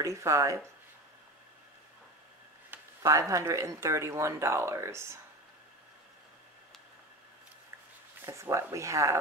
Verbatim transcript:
thirty-five, five hundred thirty-one dollars. That's what we have